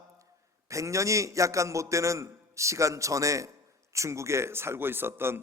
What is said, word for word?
백 년이 약간 못 되는 시간 전에 중국에 살고 있었던